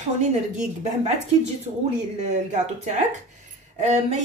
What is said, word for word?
طحونين رقيق باه من بعد كي تجي تغولي الكاطو تاعك ما